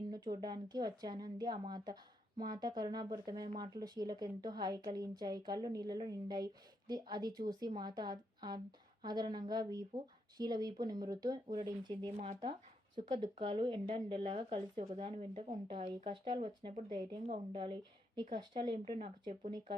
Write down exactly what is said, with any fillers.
నిన్ను చూడ్డానికి వచ్చానంది ఆ మాత. మాత కరుణాభరితమైన మాటలు షీలకు ఎంతో హాయి కలిగించాయి. కళ్ళు నీళ్ళలో నిండాయి. అది చూసి మాత ఆదరణంగా వీపు షీల వీపు నిమురుతూ ఊరడించింది. మాత సుఖ దుఃఖాలు ఎండ నీడలాగా కలిసి ఒకదాని వెంట ఉంటాయి. కష్టాలు వచ్చినప్పుడు ధైర్యంగా ఉండాలి. నీ కష్టాలు ఏమిటో నాకు చెప్పు. నీ